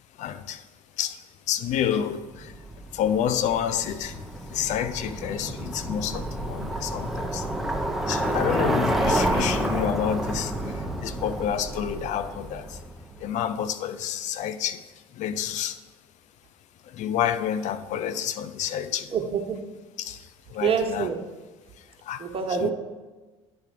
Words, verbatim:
And to me, oh, from what someone said, the side chick that is sweet most of the time, sometimes. She, she knew about this this popular story that happened that a man bought for his side chick lettuce. The wife went and collected it from the side chick. The wife did Yes, not. sir. Because I don't.